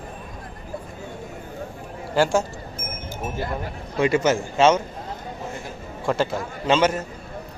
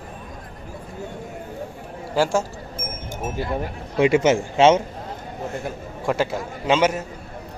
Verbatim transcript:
ఎంత? ఒకటి పది. ఒకటి పది. ఎవరు? కొట్టకల్. నంబర్